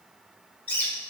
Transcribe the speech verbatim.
(no speech)